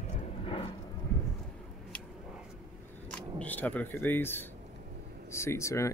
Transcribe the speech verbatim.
Just have a look at these. Seats are